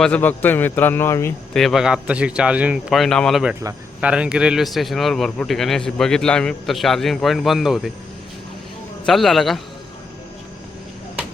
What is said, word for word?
बघतोय मित्रांनो आम्ही, तर हे बघा आत्ताशी चार्जिंग पॉईंट आम्हाला भेटला. कारण की रेल्वे स्टेशनवर भरपूर ठिकाणी अशी बघितलं आम्ही, तर चार्जिंग पॉईंट बंद होते. चालू झालं का?